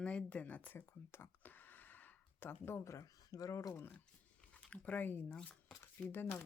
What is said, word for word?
Не йде на цей контакт. Так, добре, беру руни. Україна піде на